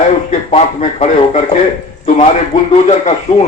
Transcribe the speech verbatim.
उसके पास में खड़े होकर के तुम्हारे बुलडोजर का सूंड